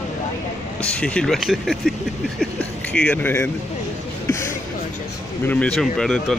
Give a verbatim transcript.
Silva. Qué ganas. Mira, me hizo un par de todo.